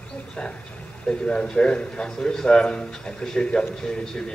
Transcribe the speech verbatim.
Thank you, Madam Chair and Councillors. Um, I appreciate the opportunity to be